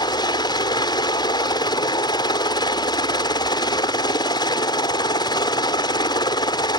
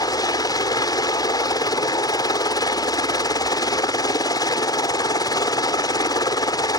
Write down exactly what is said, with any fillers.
(no speech)